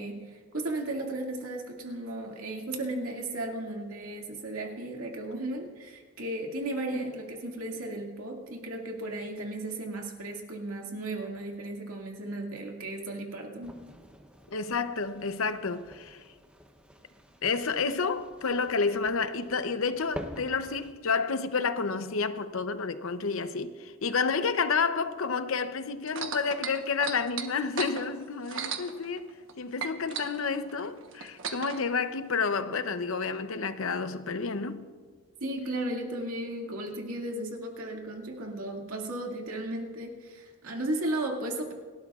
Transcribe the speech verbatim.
Justamente el otro día le estaba escuchando eh, justamente ese álbum donde es ese de I Feel Like a Woman, que tiene varias, lo que es influencia del pop, y creo que por ahí también se hace más fresco y más nuevo, ¿no? A diferencia, como mencionas, de lo que es Dolly Parton. Exacto, exacto. Eso, eso fue lo que le hizo más mal. Y, y de hecho, Taylor Swift, yo al principio la conocía por todo lo de country y así. Y cuando vi que cantaba pop, como que al principio no podía creer que era la misma. Como, sí, si empezó cantando esto, ¿cómo llegó aquí? Pero bueno, digo, obviamente le ha quedado súper bien, ¿no? Sí, claro, yo también, como les dije, desde esa época del country, cuando pasó literalmente a, no sé si el lado opuesto,